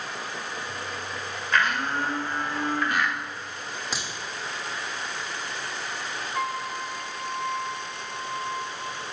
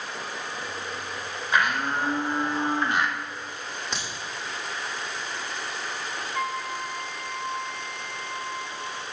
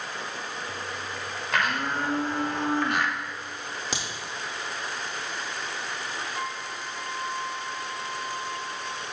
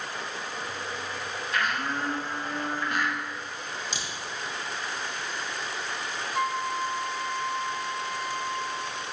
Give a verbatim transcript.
(no speech)